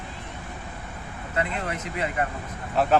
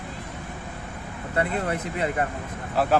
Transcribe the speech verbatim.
మొత్తానికి వైసీపీ అధికారంలోకి వస్తుంది.